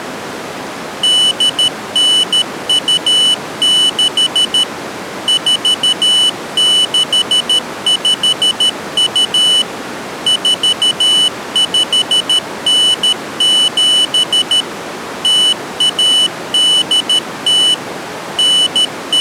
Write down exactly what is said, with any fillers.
(no speech)